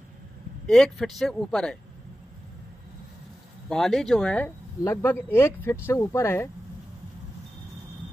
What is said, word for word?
एक फीट से ऊपर है, बाली जो है लगभग एक फीट से ऊपर है।